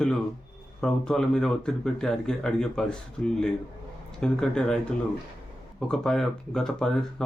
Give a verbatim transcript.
ప్రభుత్వాల మీద ఒత్తిడి పెట్టి అడిగే అడిగే పరిస్థితులు లేదు. ఎందుకంటే రైతులు ఒక ప గత పది